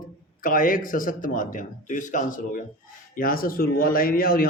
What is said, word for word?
का एक सशक्त माध्यम है। तो इसका आंसर हो गया। यहाँ से शुरू हुआ लाइन या और यहाँ